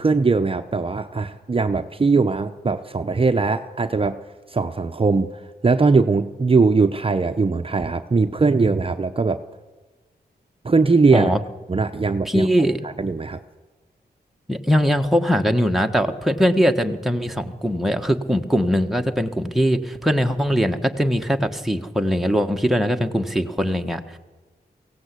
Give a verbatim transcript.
เพื่อนเยอะไหมครับแบบว่าอ่ะอย่างแบบพี่อยู่มาแบบสองประเทศแล้วอาจจะแบบสองสังคมแล้วตอนอยู่กรุงอยู่อยู่ไทยอ่ะอยู่เมืองไทยอะครับมีเพื่อนเยอะไหมครับแล้วก็แบบเพื่อนที่เรีอ๋อยนมันอะยังแบบพี่ยังคบหากันอยู่ไหมครับยังยังคบหากันอยู่นะแต่ว่าเพื่อนเพื่อนพี่อาจจะจะมีสองกลุ่มไว้อะคือกลุ่มกลุ่มหนึ่งก็จะเป็นกลุ่มที่เพื่อนในห้องเรียนอะก็จะมีแค่แบบสี่คนอะไรเงี้ยรวมพี่ด้วยนะก็เป็นกลุ่มสี่คนอะไรเงี้ย